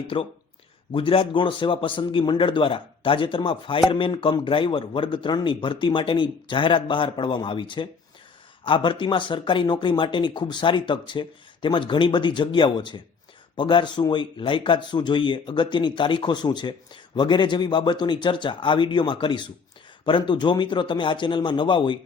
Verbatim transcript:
મિત્રો, ગુજરાત ગૌણ સેવા પસંદગી મંડળ દ્વારા તાજેતરમાં ફાયરમેન કમ ડ્રાઈવર વર્ગ ત્રણની ભરતી માટેની જાહેરાત બહાર પાડવામાં આવી છે। આ ભરતીમાં સરકારી નોકરી માટેની ખૂબ સારી તક છે, તેમજ ઘણી બધી જગ્યાઓ છે। પગાર શું હોય, લાયકાત શું જોઈએ, અગત્યની તારીખો શું છે વગેરે જેવી બાબતોની ચર્ચા આ વિડીયોમાં કરીશું। પરંતુ જો મિત્રો તમે આ ચેનલમાં નવા હોય